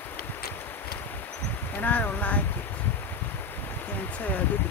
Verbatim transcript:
And I don't like it. I can't say I did it.